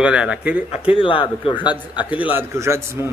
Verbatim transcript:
Galera, aquele, aquele lado que eu já aquele lado que eu já desmontei